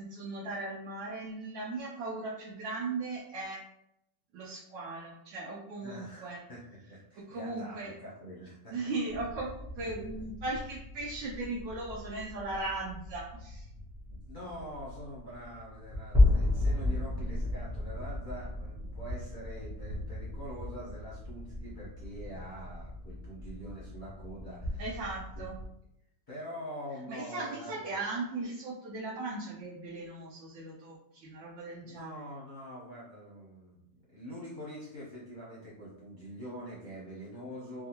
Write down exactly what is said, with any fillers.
Senso nuotare al mare. La mia paura più grande è lo squalo, cioè o comunque o È comunque atavica quella. sì, o comunque un qualche pesce pericoloso, che ne so, la razza. No, sono brave le razze. Se non gli rompi le scatole, la razza mm, può essere pe- pericolosa se la stuzzichi perché ha quel pungiglione sulla coda. Esatto. Però Ma sa, no, mi sa che ha la- anche il sotto della pancia che è velenoso se lo tocchi, una roba del genere. no, no, guarda, mm, l'unico rischio è effettivamente quel pungiglione che è velenoso.